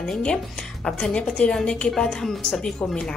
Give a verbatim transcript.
डालेंगे। अब धनिया पत्ती डालने के बाद हम सभी को मिला